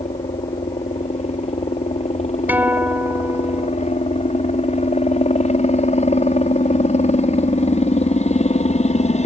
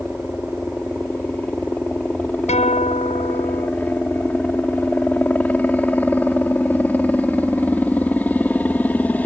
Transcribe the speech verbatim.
(no speech)